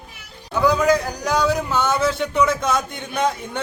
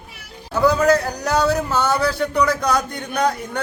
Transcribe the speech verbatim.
അപ്പൊ നമ്മള് എല്ലാവരും ആവേശത്തോടെ കാത്തിരുന്ന ഇന്ന്